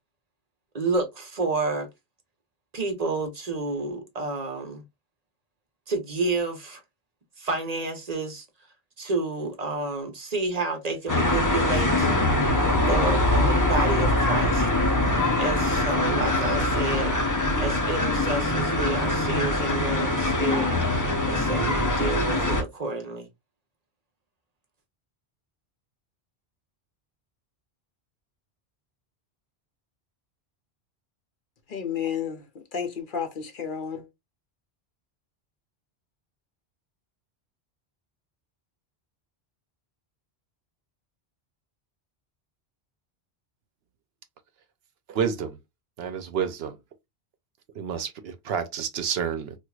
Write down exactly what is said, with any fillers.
look for people to um, to give finances, to um, see how they can manipulate the um, body of Christ. And so, like I said, as intercessors, we are seers and men of the Spirit, and so we deal with it accordingly. Amen. Thank you, Prophetess Carolyn. Wisdom. That is wisdom. We must practice discernment.